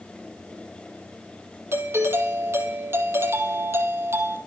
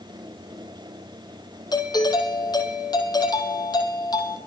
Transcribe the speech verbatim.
(no speech)